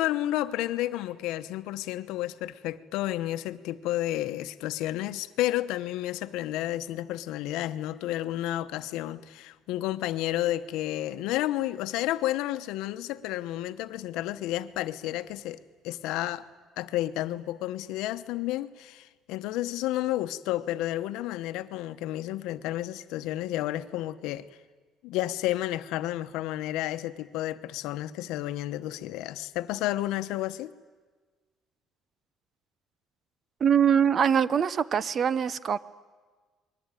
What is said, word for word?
el mundo aprende como que al cien por ciento o es perfecto en ese tipo de situaciones, pero también me hace aprender de distintas personalidades, ¿no? Tuve alguna ocasión un compañero de que no era muy, o sea, era bueno relacionándose, pero al momento de presentar las ideas pareciera que se estaba acreditando un poco mis ideas también. Entonces eso no me gustó, pero de alguna manera como que me hizo enfrentarme a esas situaciones y ahora es como que ya sé manejar de mejor manera a ese tipo de personas que se adueñan de tus ideas. ¿Te ha pasado alguna vez algo así? Mm, en algunas ocasiones, co-